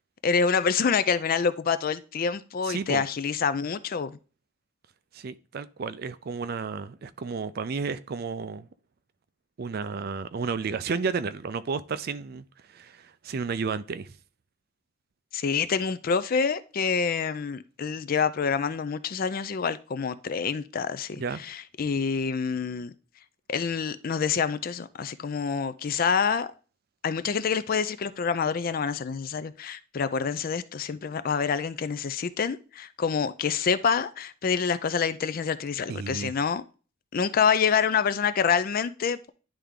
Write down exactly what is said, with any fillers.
Eres una persona que al final lo ocupa todo el tiempo y Sí, te po. agiliza mucho. Sí, tal cual. Es como una, es como, para mí es como una, una obligación ya tenerlo. No puedo estar sin, sin un ayudante ahí. Sí, tengo un profe que mm, él lleva programando muchos años, igual como treinta así. ¿Ya? Y mm, él nos decía mucho eso, así como quizá hay mucha gente que les puede decir que los programadores ya no van a ser necesarios, pero acuérdense de esto, siempre va va a haber alguien que necesiten, como que sepa pedirle las cosas a la inteligencia artificial, porque si Sí, no, nunca va a llegar una persona que realmente